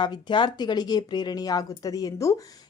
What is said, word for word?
ವಿದ್ಯಾರ್ಥಿಗಳಿಗೆ ಪ್ರೇರಣೆಯಾಗುತ್ತದೆ ಎಂದು